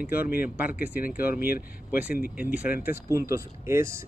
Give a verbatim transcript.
Tienen que dormir en parques, tienen que dormir pues en, en diferentes puntos. Es